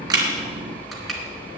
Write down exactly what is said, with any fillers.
(no speech)